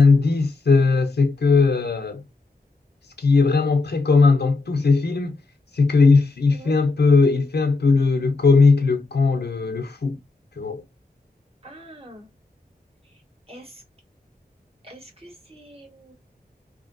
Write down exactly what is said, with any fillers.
Indice, euh, c'est que euh, ce qui est vraiment très commun dans tous ces films, c'est qu'il f- il fait un peu, il fait un peu le, le comique, le con, le, le fou, tu vois. Ah, est-ce est-ce que c'est